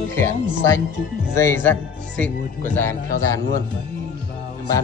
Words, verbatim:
khẻn xanh, dày dặn xịn của dàn theo dàn luôn.